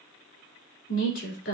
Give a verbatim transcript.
Nature